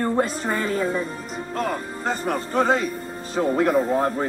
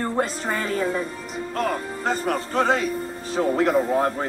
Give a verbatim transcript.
Australia land. Oh, that smells good, eh? Sure, we got a rivalry